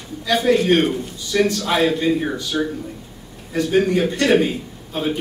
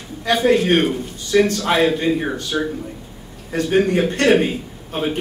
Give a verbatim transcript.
F A U, since I have been here, certainly, has been the epitome of a